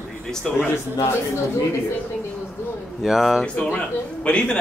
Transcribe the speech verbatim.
They, they still around. They just not in the media. Yeah. They still around. But even